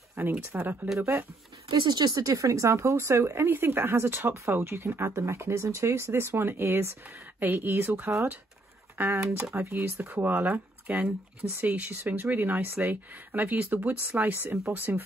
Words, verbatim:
and inked that up a little bit. This is just a different example. So anything that has a top fold, you can add the mechanism to. So this one is a easel card, and I've used the koala. Again, you can see she swings really nicely, and I've used the wood slice embossing